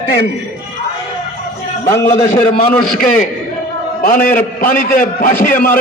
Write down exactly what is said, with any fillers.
বাংলাদেশের মানুষকে বানের পানিতে ভাসিয়ে মারে।